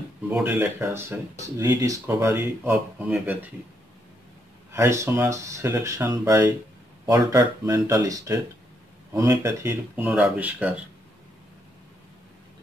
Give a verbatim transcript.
বোর্ডে লেখা আছে রিডিসকভারি of homeopathy, হাইসোমাস selection by altered mental state, হোমিওপ্যাথির পুনরাবিষ্কার।